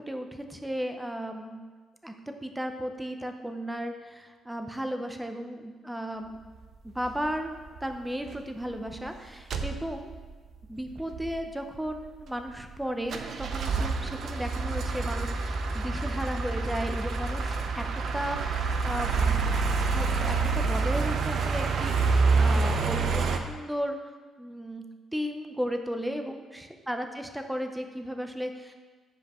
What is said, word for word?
ফুটে উঠেছে আম একটা পিতার প্রতি তার কন্যার আ ভালোবাসা এবং আ বাবার তার মেয়ের প্রতি ভালোবাসা এবং বিপদে যখন মানুষ পড়ে তখন সে সেখানে দেখানো হয়েছে মানুষ দিশেহারা হয়ে যায় এবং মানুষ এতটা আ এতটা বদলের সাথে একটি আ বলব সুন্দর উম টিম গড়ে তোলে এবং সে তারা চেষ্টা করে যে কিভাবে আসলে